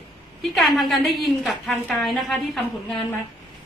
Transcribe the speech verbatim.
พิการทางการได้ยินกับทางกายนะคะที่ทำผลงานมา